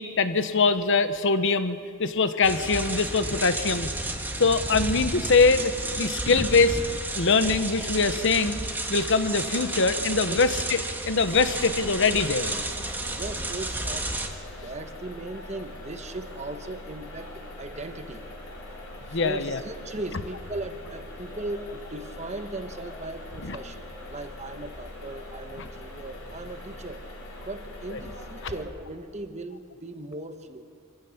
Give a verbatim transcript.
that this was uh, sodium, this was calcium, this was potassium. So I mean to say the skill-based learning which we are saying will come in the future. In the West, in the West it is already there. Yes, yes, that's the main thing. This shift also impact identity. Yeah, For yeah. centuries, people at, uh, people define themselves by profession. Like I'm a doctor, I'm an engineer, I'm a teacher. But in the future, identity will be more fluid.